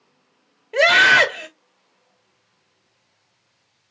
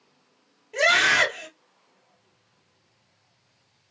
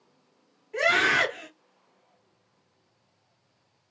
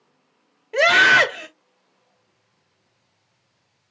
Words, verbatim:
(no speech)